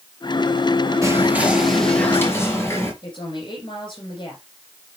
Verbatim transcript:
It's only eight miles from the Gap.